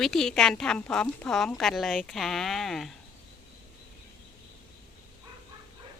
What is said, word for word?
วิธีการทำพร้อมๆกันเลยค่ะ